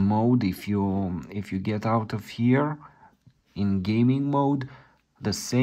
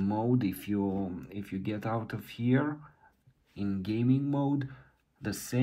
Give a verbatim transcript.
mode, if you if you get out of here in gaming mode, the same